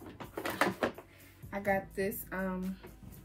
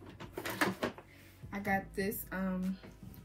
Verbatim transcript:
I got this um